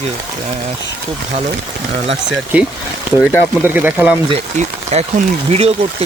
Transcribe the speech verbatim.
খুব ভালো লাগছে আর কি। তো এটা আপনাদেরকে দেখালাম যে এখন ভিডিও করতে